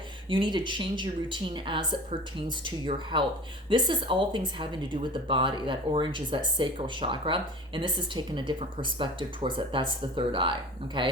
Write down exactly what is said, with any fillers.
You need to change your routine as it pertains to your health. This is all things having to do with the body. That orange is that sacral chakra, and this is taking a different perspective towards it. That's the third eye, okay?